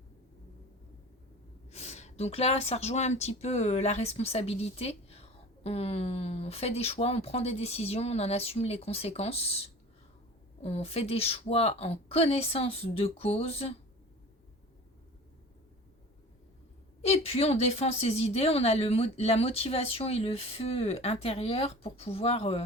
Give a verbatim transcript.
Donc là, ça rejoint un petit peu la responsabilité. On fait des choix, on prend des décisions, on en assume les conséquences. On fait des choix en connaissance de cause. Et puis on défend ses idées, on a le, la motivation et le feu intérieur pour pouvoir euh,